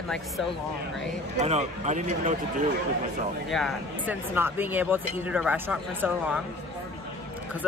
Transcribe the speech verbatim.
like so long, right? I know. I didn't even know what to do with myself. Yeah. Since not being able to eat at a restaurant for so long, because